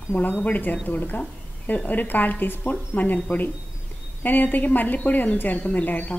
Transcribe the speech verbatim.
മുളക് പൊടി ചേർത്ത് കൊടുക്കാം. ഒരു കാൽ ടീസ്പൂൺ മഞ്ഞൾപ്പൊടി. ഞാൻ ഇതിനകത്തേക്ക് മല്ലിപ്പൊടി ഒന്നും ചേർക്കുന്നില്ല കേട്ടോ.